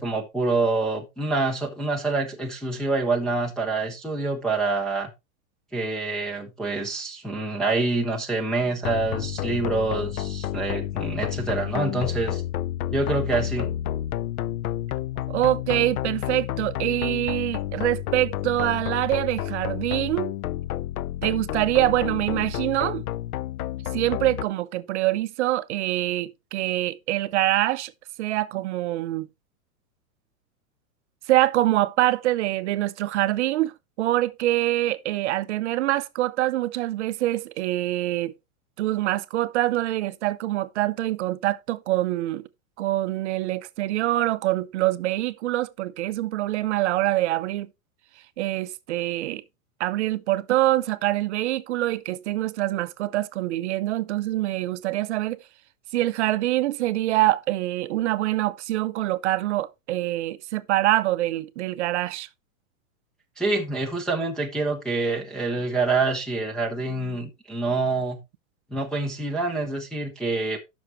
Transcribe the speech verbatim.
como puro una so una sala ex exclusiva igual nada más para estudio, para que, pues, mm, ahí, no sé, mesas, libros, eh, etcétera, ¿no? Entonces, yo creo que así. Ok, perfecto. Y respecto al área de jardín, ¿te gustaría? Bueno, me imagino, siempre como que priorizo eh, que el garage sea como, sea como aparte de, de nuestro jardín, porque eh, al tener mascotas, muchas veces eh, tus mascotas no deben estar como tanto en contacto con, con el exterior o con los vehículos, porque es un problema a la hora de abrir este, abrir el portón, sacar el vehículo y que estén nuestras mascotas conviviendo. Entonces me gustaría saber si el jardín sería eh, una buena opción colocarlo eh, separado del, del garage. Sí, eh, justamente quiero que el garage y el jardín no, no coincidan, es decir, que